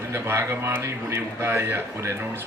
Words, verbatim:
ഇതിൻ്റെ ഭാഗമാണ് ഇവിടെ ഉണ്ടായ ഒരു അനൗൺസ്മെന്റ്.